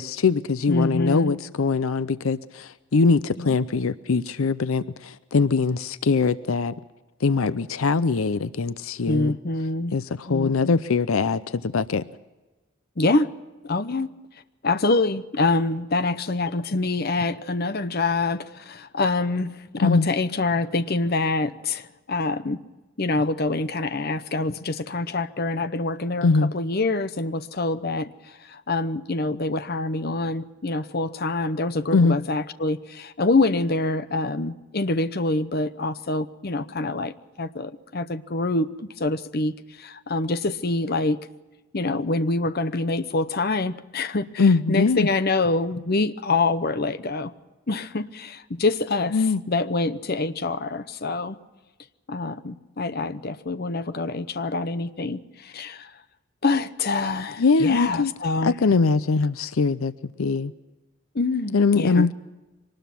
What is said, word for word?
too because you wanna know Mhm. what's going on because you need to plan for your future, but then then being scared that they might retaliate against you Mhm. is a whole 'nother Mhm. fear to add to the bucket. Yeah. Oh, yeah. Absolutely. Um, that actually happened to me at another job. Um, I went to Mhm. H R thinking that, um, you know, I would go in and kinda ask. I was just a contractor, and I've been working there a couple Mhm. of years and was told that, um, you know, they would hire me on, you know, full time. There was a group of us Mhm. actually, and we went in there, um, individually, but also, you know, kinda like as a as a group, so to speak, um, just to see, like, you know, when we were gonna be made full time. Mm, Next thing yeah. I know, we all were let go. Just us Dang. that went to H R. So, um, I I definitely will never go to H R about anything. But, uh, Yeah, I yeah, can I so can imagine how scary that could be. And Mm, I'm yeah. I'm